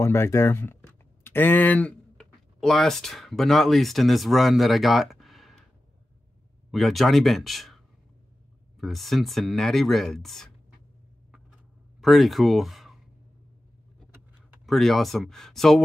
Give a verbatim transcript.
one back there. And last but not least in this run that I got, we got Johnny Bench for the Cincinnati Reds. Pretty cool. Pretty awesome. So